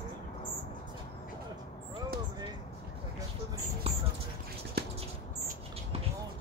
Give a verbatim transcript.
Bravo, man. I got so many people out there.